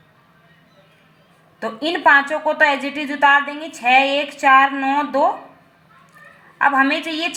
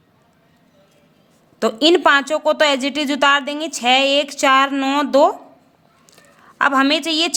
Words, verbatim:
तो इन पांचों को तो एज इट इज उतार देंगे, छः एक चार नौ दो। अब हमें चाहिए